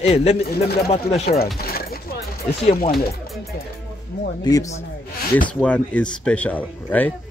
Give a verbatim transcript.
Hey, let me let me the bottle of Sharon. Which one? The same one there. Okay. More, Peeps, one this one is special, right?